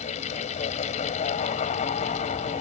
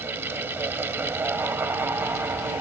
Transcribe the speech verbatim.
(no speech)